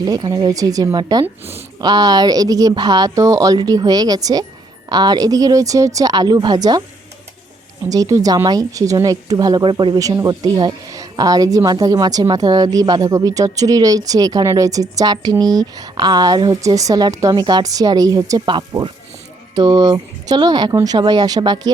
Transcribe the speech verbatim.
এখানে রয়েছে এই যে মাটন, আর এদিকে ভাতও অলরেডি হয়ে গেছে। আর এদিকে রয়েছে হচ্ছে আলু ভাজা, যেহেতু জামাই সেই জন্য একটু ভালো করে পরিবেশন করতেই হয়। আর এই যে মাথাকে মাছের মাথা দিয়ে বাঁধাকপির চচ্চড়ি রয়েছে, এখানে রয়েছে চাটনি আর হচ্ছে স্যালাড তো আমি কাটছি, আর এই হচ্ছে পাঁপড়। তো চলো এখন সবাই আসা বাকি।